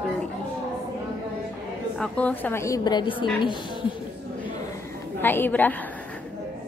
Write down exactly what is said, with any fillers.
beli. Aku sama Ibra di sini. Hai Ibra.